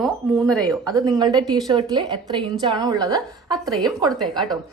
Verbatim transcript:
മൂന്നരയോ അത് നിങ്ങളുടെ ടീഷർട്ടിൽ എത്ര ഇഞ്ചാണോ ഉള്ളത് അത്രയും കൊടുത്തേക്കാം കേട്ടോ.